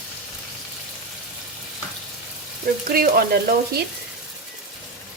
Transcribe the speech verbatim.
We'll grill on the low heat.